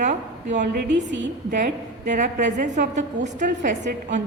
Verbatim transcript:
Now we already seen that there are presence of the coastal facet on